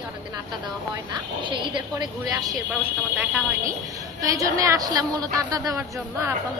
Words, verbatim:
অনেকদিন আড্ডা দেওয়া হয় না, সেই ঈদের পরে ঘুরে আসি, এরপর ওর সাথে আমার দেখা হয়নি, তো এই জন্য আসলাম মূলত আড্ডা দেওয়ার জন্য। আপনাদের